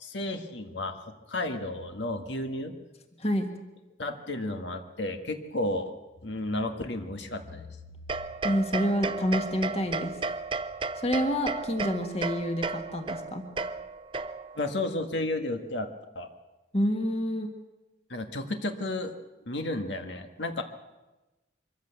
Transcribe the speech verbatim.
製品は北海道の牛乳はい。なってるのもあって、結構、うん、生クリーム美味しかったです。えーそれは試してみたいです。それは近所の声優で買ったんですか？まあ、そうそう、声優で売ってあった。うーん。なんかちょくちょく見るんだよね。なんか、